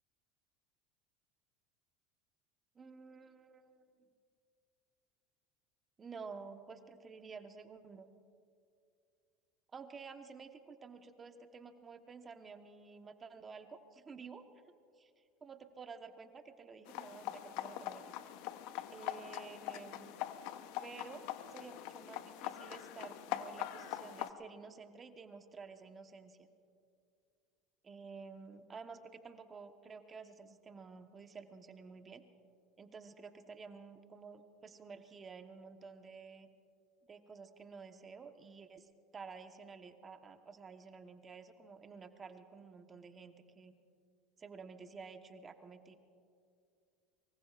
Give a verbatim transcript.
Mm, no, pues preferiría lo segundo. Aunque a mí se me dificulta mucho todo este tema como de pensarme a mí matando algo en vivo, como te podrás dar cuenta que te lo dije, no, mentira, creo que no te lo dije. Eh, pero sería mucho más difícil estar como en la posición de ser inocente y demostrar esa inocencia. Em, además, porque tampoco creo que a veces el sistema judicial funcione muy bien. Entonces creo que estaría mu- como pues sumergida en un montón de, de cosas que no deseo y estar adicionales a, a- o sea, adicionalmente a eso como en una cárcel con un montón de gente que seguramente se ha hecho y ha cometido.